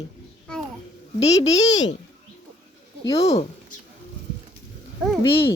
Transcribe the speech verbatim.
D D U V